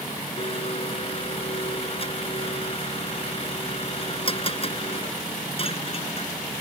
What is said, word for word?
(no speech)